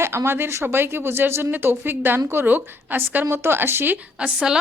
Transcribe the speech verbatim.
আমাদের সবাইকে বোঝার জন্য তৌফিক দান করুক। আজকের মতো আসি। আসসালাম।